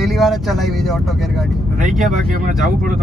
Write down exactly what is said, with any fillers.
પહેલી વાર જ ચલાવી છે ઓટો ગેર ગાડી રહી ગયા, બાકી હમણાં જવું પડે